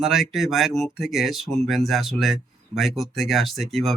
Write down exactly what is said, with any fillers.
আপনারা একটু এই ভাইয়ের মুখ থেকে শুনবেন যে আসলে ভাই কোত্থেকে আসছে, কিভাবে